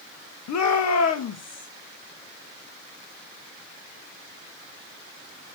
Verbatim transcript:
Loose!